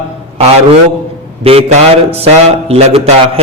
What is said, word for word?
आरोप बेकार सा लगता है।